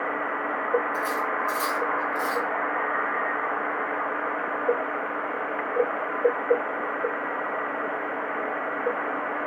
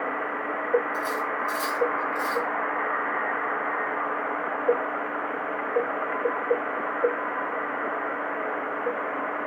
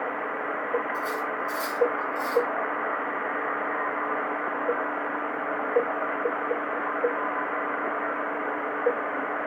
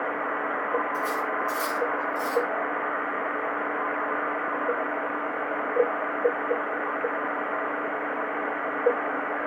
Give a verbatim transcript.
(no speech)